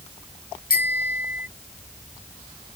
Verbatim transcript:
(no speech)